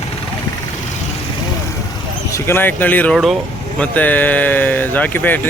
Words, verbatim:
Chiknayakanahalli road ಮತ್ತು Jackie factory